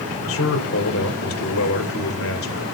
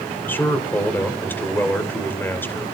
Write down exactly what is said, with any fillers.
Sir called out Mister Willard to advance her.